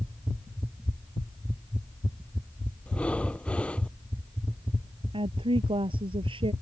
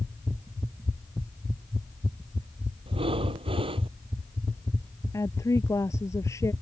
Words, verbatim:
Add three glasses of shit.